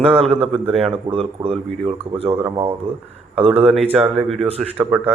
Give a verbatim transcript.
നിങ്ങൾ നൽകുന്ന പിന്തുണയാണ് കൂടുതൽ കൂടുതൽ വീഡിയോകൾക്ക് പ്രചോദനമാവുന്നത്. അതുകൊണ്ട് തന്നെ ഈ ചാനലിലെ വീഡിയോസ് ഇഷ്ടപ്പെട്ടാൽ